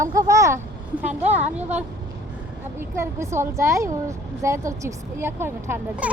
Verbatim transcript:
খাবা ঠান্ডা আমি আবার বিকার গোসল যাই ও যাই তোর চিপস ইয়া খাবে ঠান্ডা